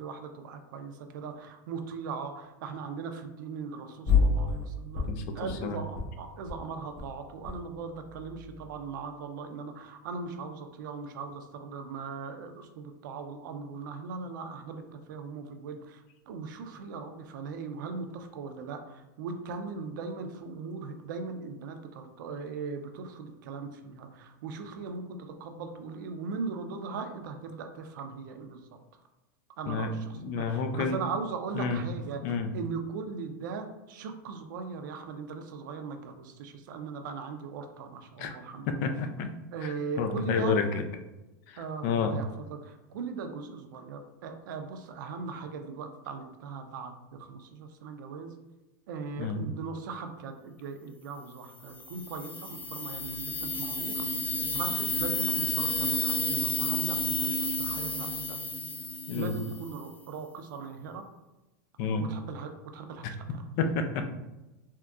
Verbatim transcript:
واحدة تبقى كويسة كده مطيعة. احنا عندنا في الدين إن الرسول صلى الله عليه وسلم الصلاة قال والسلام. إذا إذا أمرها طاعته. أنا ما بتكلمش طبعا معاذ الله إن أنا أنا مش عاوز أطيع ومش عاوز أستخدم آه، أسلوب الطاعة والأمر والنهي. لا لا لا، احنا بالتفاهم وفي الود، وشوف هي رد فعلها إيه وهل متفقة ولا لا. واتكلم دايما في أمور دايما البنات بترت- آه، بترفض الكلام فيها، وشوف هي ممكن تتقبل تقول إيه، ومن ردودها أنت هتبدأ تفهم هي إيه بالظبط. انا رأيي ما الشخصي. ما بس انا ممكن. عاوز اقول لك مم. حاجه، مم. ان كل ده شق صغير يا احمد. انت لسه صغير ما اتجوزتش، اسالني انا بقى، انا عندي قرطه ما شاء الله الحمد لله. آه كل ربنا ده يبارك لك. آه ربنا اه. يحفظك. كل ده جزء صغير. آه آه بص، اهم حاجه دلوقتي اتعلمتها بعد خمستاشر سنه جواز، آه مم. بنصيحه بجد، الج- اتجوز واحده تكون كويسه محترمه، يعني بنت معروف، بس لازم تكون بتعرف تعمل حاجتين. النصيحه دي عشان تعيش الحياه سعيده. لازم مم. تكون راقصة ماهرة، مم. وتحب الح... وتحب الحشتكة.